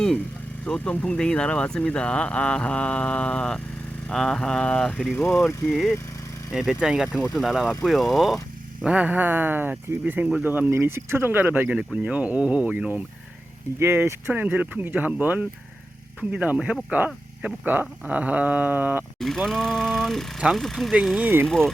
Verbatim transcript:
쏘똥풍뎅이 날아왔습니다. 아하 아하. 그리고 이렇게 배짱이 같은 것도 날아왔고요. 와하, 티비 생물도감님이 식초종가를 발견했군요. 오호, 이놈. 이게 식초 냄새를 풍기죠. 한번 풍기다 한번 해볼까? 해볼까? 아하. 이거는 장수풍뎅이 뭐